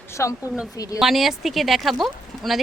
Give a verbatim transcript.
সম্পূর্ণ ভিডিও মানে আজ থেকে দেখাবো ওনাদের